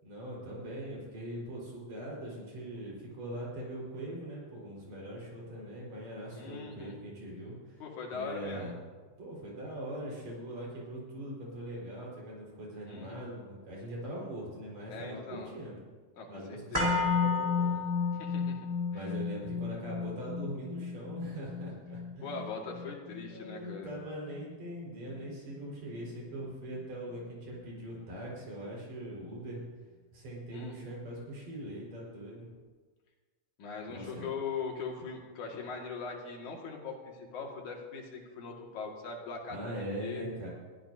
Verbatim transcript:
Não, eu também, eu fiquei, pô, sugado, a gente ficou lá até ver o Quavo, né, pô, um dos melhores shows também, Banheiraço com o Quavo que Uhum. a gente viu. Pô, foi da hora mesmo. É, pô, foi da hora, chegou lá, quebrou tudo, cantou legal, tá ligado? Ficou Uhum. desanimado, a gente já tava morto, né, mas É, tava então. curtindo. Não, com As músicas certeza. dele tava bacana. Mas eu lembro que quando acabou, eu tava dormindo no chão. Pô, a volta foi triste, né, Eu não cara? tava nem entendendo, nem sei como cheguei. Sei que eu fui até o lugar que a gente ia pedir o táxi, eu acho, Uber. Sentei no chão e Uhum. quase cochilei, tá doido. Mas um show Nossa, que eu, que eu fui, que eu achei maneiro lá, que não foi no palco principal, foi do F P C, que foi no outro palco, sabe? Do ah, A K três D. é, cara.